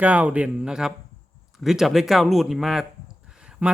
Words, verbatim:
เก้าเด่นนะครับหรือจับเลขเก้ารูดนี่มามา